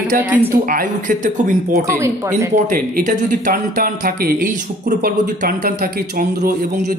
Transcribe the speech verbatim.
এটা কিন্তু আয়ুর ক্ষেত্রে খুব ইম্পর্টেন্ট ইম্পর্টেন্ট এটা যদি টান টান থাকে, এই শুক্র পর্ব যদি টান টান থাকে, চন্দ্র এবং যদি